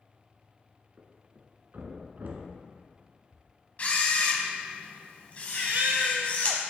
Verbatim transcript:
(no speech)